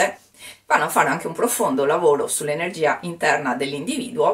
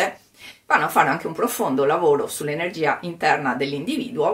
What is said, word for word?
vanno a fare anche un profondo lavoro sull'energia interna dell'individuo